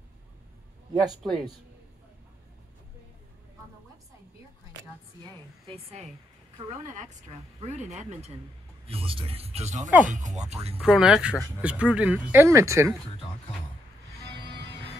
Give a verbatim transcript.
Yes, please. On the website beer crank dot c a, they say, Corona Extra, brewed in Edmonton. Real estate does not include oh, cooperating Corona Extra is brewed in Edmonton.